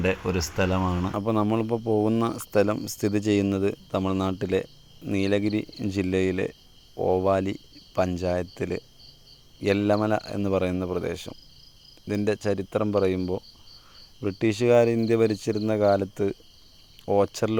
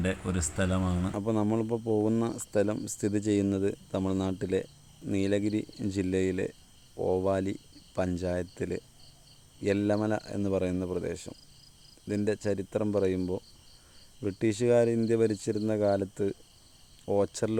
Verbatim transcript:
ഒരു സ്ഥലമാണ്. അപ്പോൾ നമ്മളിപ്പോൾ പോകുന്ന സ്ഥലം സ്ഥിതി ചെയ്യുന്നത് തമിഴ്നാട്ടിലെ നീലഗിരി ജില്ലയിലെ ഓവാലി പഞ്ചായത്തിൽ എല്ലമല എന്ന് പറയുന്ന പ്രദേശം. ഇതിൻ്റെ ചരിത്രം പറയുമ്പോൾ ബ്രിട്ടീഷുകാർ ഇന്ത്യ ഭരിച്ചിരുന്ന കാലത്ത് ഓച്ചറിൽ